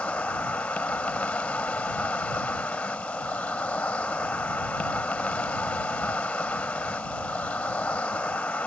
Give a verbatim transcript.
(no speech)